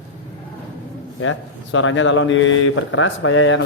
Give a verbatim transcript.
Ya, suaranya tolong diperkeras supaya yang